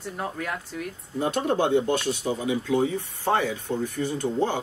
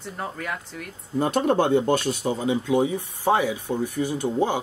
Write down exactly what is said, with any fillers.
to not react to it. Now, talking about the abortion stuff, an employee fired for refusing to work